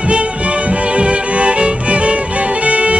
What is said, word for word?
(no speech)